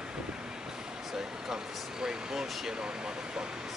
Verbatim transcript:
So you come spray bullshit on motherfuckers.